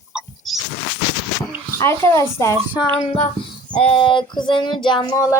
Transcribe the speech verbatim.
Arkadaşlar şu anda e, kuzenimi canlı olarak